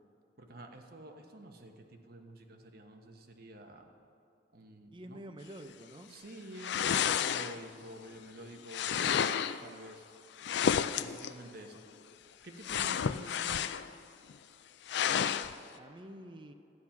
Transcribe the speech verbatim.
Porque ajá, eso, eso no sé qué tipo de música sería, no sé si sería un... Y es medio No, melódico, ¿no? sí, es medio psicodélico, medio melódico, tal vez. Posiblemente eso. ¿Qué tipo de música te gusta? A mí